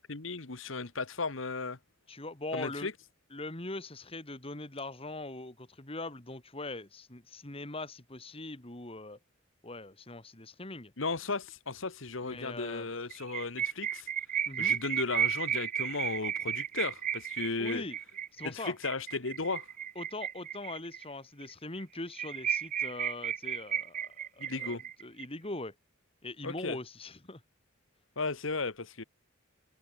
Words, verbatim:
streaming ou sur une plateforme euh, Tu vois, comme bon, le, Netflix? le mieux, ce serait de donner de l'argent aux contribuables. Donc, ouais, cin- cinéma si possible ou, euh, ouais, sinon aussi des streamings. Mais en soi, si- en soi, si je Mais, regarde euh, euh, sur euh, Netflix, je mhm. donne de l'argent directement aux producteurs parce que Oui, c'est pour ça. Netflix a acheté les droits Autant, autant aller sur un site de streaming que sur des sites, euh, tu sais, euh, euh, illégaux. de- illégaux, ouais. Et immondes Ok. aussi. Ouais, c'est vrai parce que